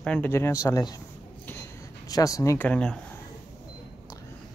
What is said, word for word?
paint जरिया साले चस नहीं करने